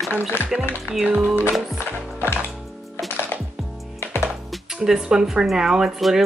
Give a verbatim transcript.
I'm just gonna use this one for now. It's literally